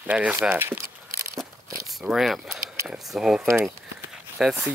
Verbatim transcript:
That is that. That's the ramp. That's the whole thing. That's the